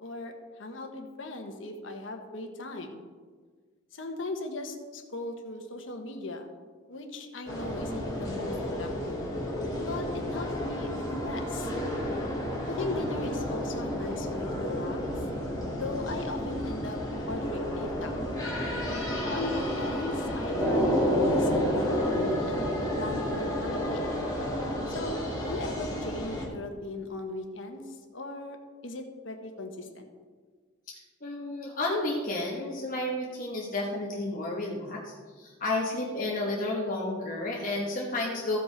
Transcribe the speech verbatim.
or hang out with friends if I have free time. Sometimes I just scroll through social media, which I know isn't the most productive, but it helps me less. Cooking dinner is also a nice way to relax, though I often end up ordering it out. On weekends, I try to set the mood and plan my holiday. So, do you ever change your routine on weekends, or is it pretty consistent? Mm, on weekends, my routine is definitely more relaxed. I sleep in a little longer and sometimes go